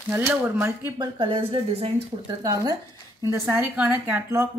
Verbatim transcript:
நல்ல ஒரு multiple கலர்ஸ்ல designs கொடுத்திருக்காங்க. இந்த சாரிக்கான கேட்டலாக்